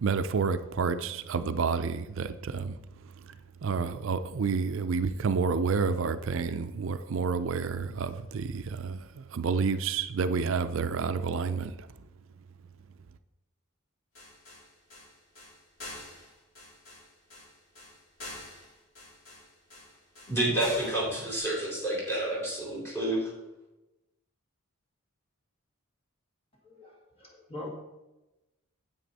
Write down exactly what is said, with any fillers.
metaphoric parts of the body that um, are, uh, we we become more aware of our pain, more, more aware of the uh, beliefs that we have that are out of alignment. Did that become to the surface like that absolute clue? No.